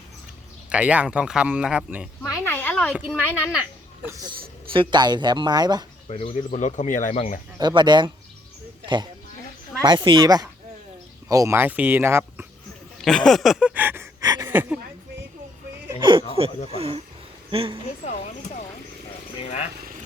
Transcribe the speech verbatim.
ไก่ย่างทองคำนะครับนี่ไม้ไหนอร่อยกินไม้นั้นน่ะซื้อไก่แถมไม้ปะไปดูที่บนรถเขามีอะไรบ้างนะเออปลาแดงแถมไม้ฟรีปะโอ้ไม้ฟรีนะครับไม้ฟรีคุ้มฟรีเอาเอาเยอะกว่านี่สองนี่สองนี่นะ